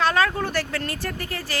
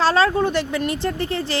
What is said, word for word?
কালারগুলো দেখবেন নিচের দিকে যে